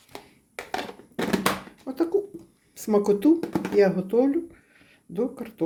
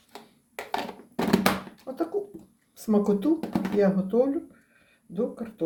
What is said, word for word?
Отаку смакоту я готовлю до картоплі.